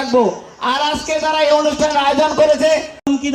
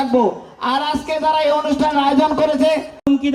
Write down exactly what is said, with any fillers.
রাখবো। আর আজকে যারা এই অনুষ্ঠান আয়োজন করেছে